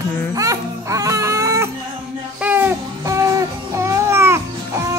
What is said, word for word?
Hmm.